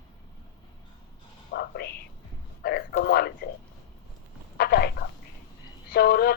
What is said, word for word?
बापरे, खरंच कमालच आहे. आता ऐका, सौर